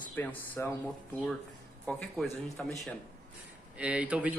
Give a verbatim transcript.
suspensão, motor, qualquer coisa a gente está mexendo. É, então o vídeo